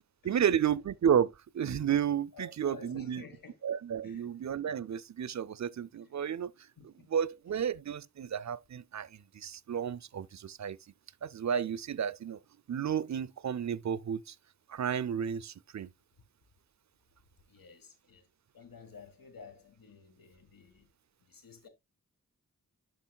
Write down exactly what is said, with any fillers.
Immediately they will pick you up. They will pick you up immediately. And you will be under investigation for certain things. But you know, but where those things are happening are in the slums of the society. That is why you see that you know low income neighborhoods, crime reigns supreme. Yes, yes. Sometimes I feel that the the the, the system